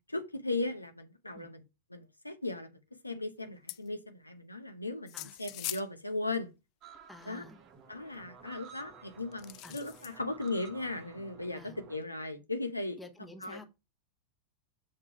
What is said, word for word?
trước khi thi á, là mình bắt đầu là mình mình sát giờ là mình cứ xem đi xem lại, xem đi xem lại, mình nói là nếu mình À. xem mình vô mình sẽ quên. Đó, À. đó là đó là lúc đó thì nhưng mà À. lúc đó không có kinh nghiệm nha, ừm, bây giờ có Ờ. kinh nghiệm rồi, trước khi thi Giờ kinh không nghiệm thôi. sao?